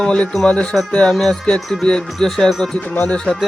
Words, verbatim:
তোমাদের সাথে আমি আজকে একটি ভিডিও শেয়ার করছি তোমাদের সাথে।